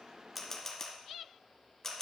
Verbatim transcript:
(no speech)